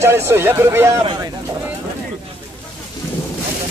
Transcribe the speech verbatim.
चाळीस एक रुपया